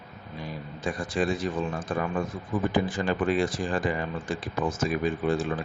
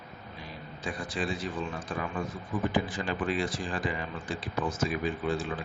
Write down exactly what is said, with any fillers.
মানে দেখাচ্ছে এলিজিবল না, তারা আমরা তো খুবই টেনশনে পড়ে গেছি। হ্যাঁ, আমাদেরকে পাউচ থেকে বের করে দিল না।